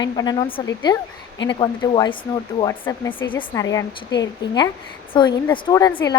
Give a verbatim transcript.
Join பண்ணணும்னு சொல்லிட்டு எனக்கு வந்துட்டு வாய்ஸ் நோட் வாட்ஸ்அப் மெசேஜஸ் நிறைய அனுப்பிச்சிட்டே இருக்கீங்க. ஸோ இந்த ஸ்டூடெண்ட்ஸ் எல்லாம்